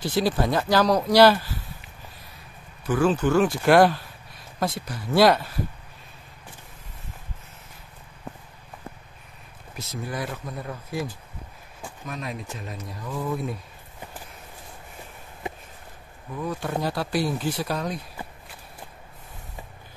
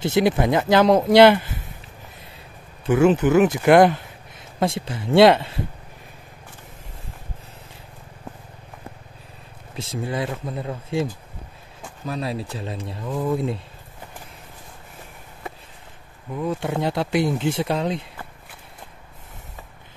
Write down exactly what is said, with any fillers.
Di sini banyak nyamuknya. Burung-burung juga masih banyak. Bismillahirrahmanirrahim. Mana ini jalannya? Oh, ini. Oh, ternyata tinggi sekali.